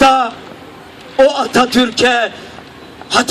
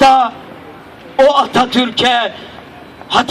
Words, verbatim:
da o Atatürk'e